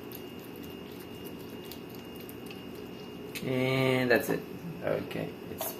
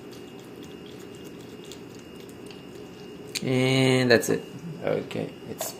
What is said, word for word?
And that's it. Okay, it's